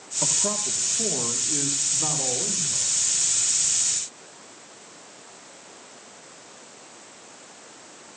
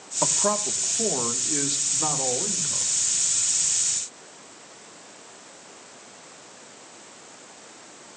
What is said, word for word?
A crop of corn is not all income.